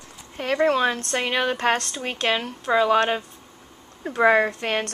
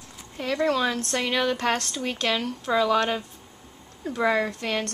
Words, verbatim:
Hey everyone, so you know the past weekend for a lot of Briar fans